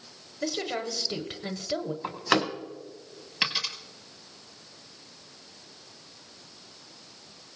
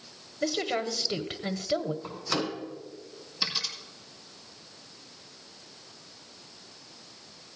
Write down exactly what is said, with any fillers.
Mister Jarvis stooped and still waited.